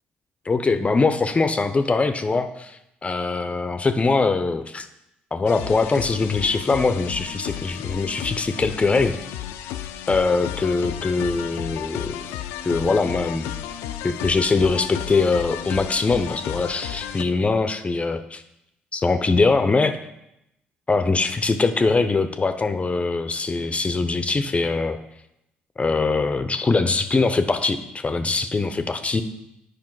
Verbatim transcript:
Ok, bah moi franchement c'est un peu pareil, tu vois. Euh, en fait moi, euh, ah, voilà, pour atteindre ces objectifs-là, moi je me suis fixé, je me suis fixé quelques règles euh, que, que, que, voilà, moi, que, que j'essaie de respecter euh, au maximum parce que voilà, je suis humain, je suis, euh, je suis rempli d'erreurs, mais voilà, je me suis fixé quelques règles pour atteindre euh, ces, ces objectifs et euh, euh, du coup la discipline en fait partie. Tu vois, la discipline en fait partie.